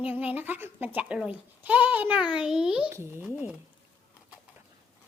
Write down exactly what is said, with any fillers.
ยังไงนะคะมันจะอร่อยแค่ไหนโอเค